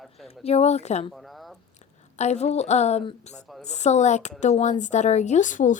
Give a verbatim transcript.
You're welcome. I will um, select the ones that are useful